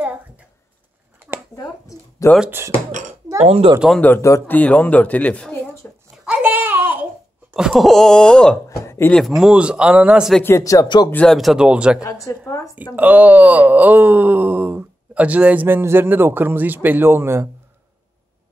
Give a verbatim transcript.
dört. on dört, on dört. dört değil, on dört Elif. Oo! Elif, muz, ananas ve ketçap. Çok güzel bir tadı olacak. Acı pasta. Oo, oo. Acılı ezmenin üzerinde de o kırmızı hiç belli olmuyor.